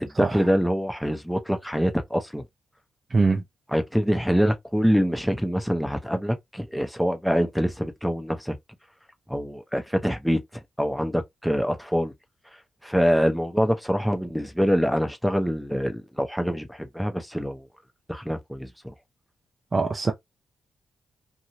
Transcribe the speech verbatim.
الدخل ده صح. اللي هو هيظبط لك حياتك اصلا. مم. هيبتدي يحل لك كل المشاكل مثلا اللي هتقابلك، آه، سواء بقى انت لسه بتكون نفسك، او آه، فاتح بيت، او عندك آه، اطفال. فالموضوع ده بصراحة بالنسبة لي، لا انا اشتغل آه، لو حاجة مش بحبها، بس لو دخلها كويس بصراحة. اه